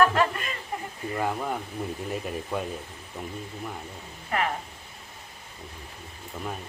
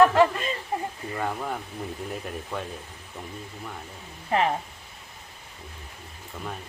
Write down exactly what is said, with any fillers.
คือว่าว่ามือจังได๋ก็ได้ปล่อยเลยต้องมีผู้มาแล้วค่ะก็มา